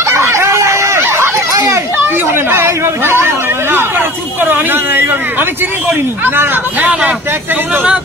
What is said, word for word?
কি হবে না এইভাবে চুপ করো আমি আমি চিনি করিনি না না না